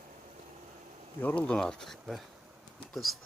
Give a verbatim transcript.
Yoruldun artık be. Kızdı.